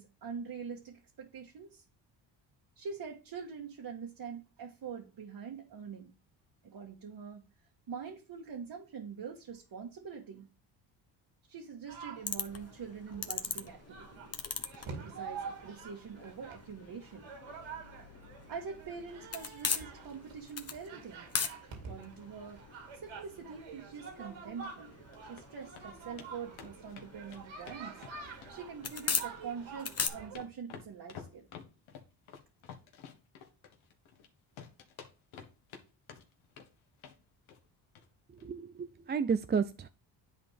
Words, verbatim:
unrealistic expectations. She said children should understand effort behind earning. According to her, mindful consumption builds responsibility. She suggested involving children in budgeting activities. She emphasized appreciation over accumulation. I said parents must resist competition parenting. According to her, simplicity teaches contentment. She stressed that self-worth must not depend on brands. She concluded that conscious consumption is a life skill. I discussed